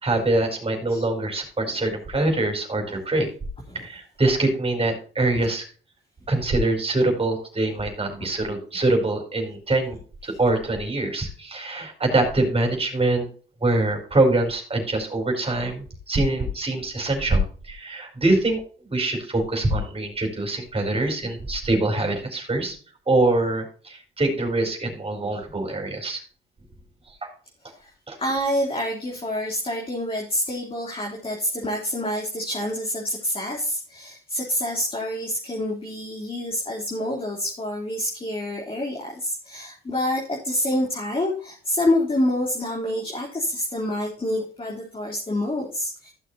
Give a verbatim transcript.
Habitats might no longer support certain predators or their prey. This could mean that areas considered suitable today might not be suit- suitable in ten to, or twenty years. Adaptive management, where programs adjust over time, seem, seems essential. Do you think we should focus on reintroducing predators in stable habitats first, or take the risk in more vulnerable areas? I'd argue for starting with stable habitats to maximize the chances of success. Success stories can be used as models for riskier areas. But at the same time, some of the most damaged ecosystems might need predators the most.